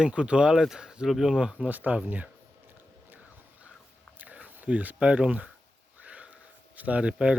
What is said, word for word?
W rynku toalet zrobiono nastawnie. Tu jest peron, stary peron.